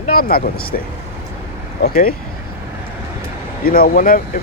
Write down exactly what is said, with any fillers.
No, I'm not going to stay. Okay? You know, whenever, if,